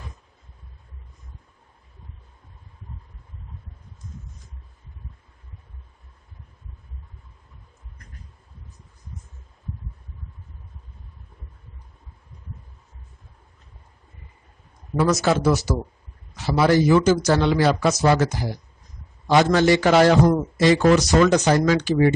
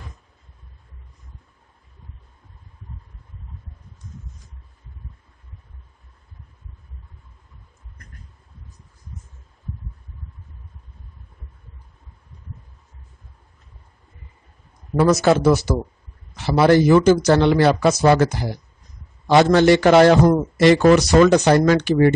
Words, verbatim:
नमस्कार दोस्तों, हमारे YouTube चैनल में आपका स्वागत है। आज मैं लेकर आया हूं एक और सोल्ड असाइनमेंट की वीडियो।